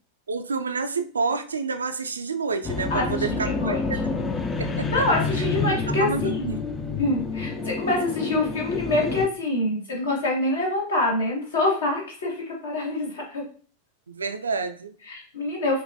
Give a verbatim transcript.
O filme nesse porte ainda vou assistir de noite, né, pra poder Assistir ficar de noite. acordada. Não, assistir de noite, porque assim, você começa a assistir o filme primeiro que assim, você não consegue nem levantar, né, do sofá que você fica paralisada. Verdade. Menina, eu